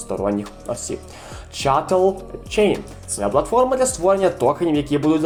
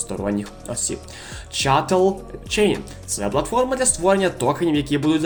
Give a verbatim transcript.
сторонніх осіб. Chattel Chain – це платформа для створення токенів, які будуть